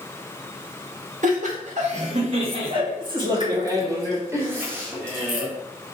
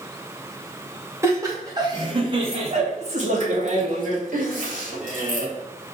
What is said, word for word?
Just looking around.